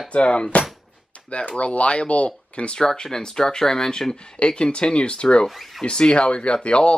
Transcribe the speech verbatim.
That, um, that reliable construction and structure I mentioned, it continues through. You see how we've got the all